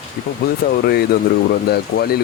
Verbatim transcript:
இப்போ புதுசாக ஒரு இது வந்துருக்கு ப்ரோ, இந்த குவாலியில்